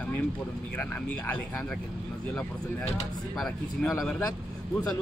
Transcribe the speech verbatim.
También por mi gran amiga Alejandra, que nos dio la oportunidad de participar aquí. Sin miedo a la verdad, un saludo.